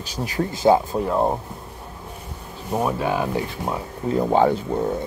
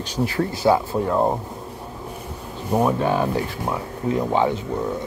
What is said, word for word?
Some treat shot for y'all. It's going down next month. We in Wallace World.